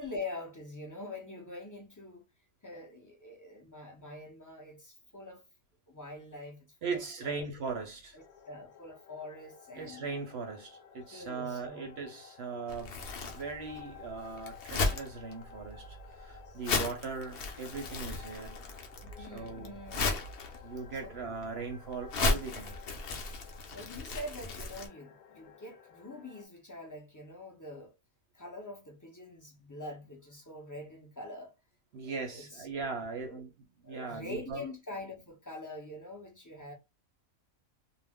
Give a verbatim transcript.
The layout is, you know, when you're going into uh, My- Myanmar, it's full of wildlife, it's full of It's rainforest. it's uh, full of forests It's and rainforest. It's hills. uh, it is uh, very uh, treacherous rainforest. The water, everything is there. So Mm-mm. you get So, uh, rainfall all the time. so you said like you know you you get rubies which are like you know the color of the pigeon's blood, which is so red in color. Uh, Yes, it's yeah, it, a yeah. The radiant bum, kind of a color, you know, which you have.